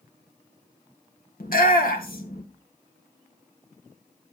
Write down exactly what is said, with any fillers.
Ass!